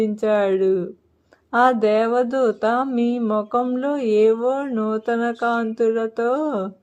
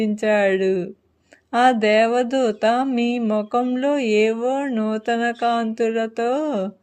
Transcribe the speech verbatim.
ాడు ఆ దేవదూత మీ ముఖంలో ఏవో నూతన కాంతులతో